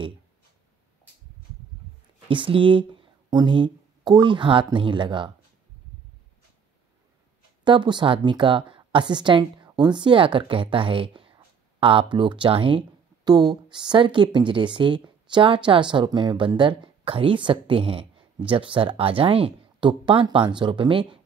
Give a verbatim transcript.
इसलिए उन्हें कोई हाथ नहीं लगा। तब उस आदमी का असिस्टेंट उनसे आकर कहता है, आप लोग चाहें तो सर के पिंजरे से चार चार सौ रुपये में बंदर खरीद सकते हैं। जब सर आ जाएं तो पाँच पाँच सौ रुपये में